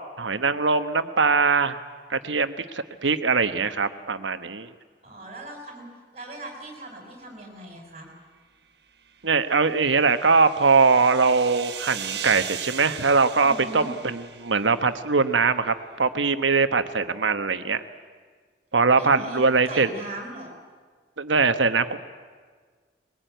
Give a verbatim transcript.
หอยนางรมน้ำปลากระเทียมพริกพริกอะไรอย่างเงี้ยครับ ประมาณนี้อ๋อแล้วเราทำแล้วเวลาพี่ทำอะพี่ทำยังไงอะคะเนี่ยเอาอย่างนี้แหละก็พอเราหั่นไก่เสร็จใช่ไหมแล้วเราก็เอาไปต้มเป็นเหมือนเราผัดรวนน้ำอะครับเพราะพี่ไม่ได้ผัดใส่น้ำมันอะไรเงี้ยพอเราผัดรวนอะไรเสร็จได้ใส่น้ำ